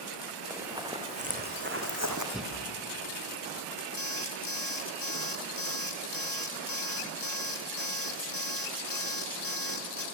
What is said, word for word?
(no speech)